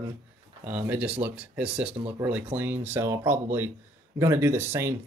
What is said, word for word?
Um, it just looked, his system looked really clean, so I'll probably, I'm going to do the same